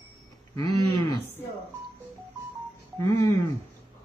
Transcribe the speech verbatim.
Mmm. Mmm.